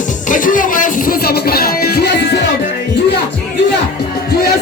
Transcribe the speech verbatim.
ka juya baya su so samu kaya juya su so juya juya juya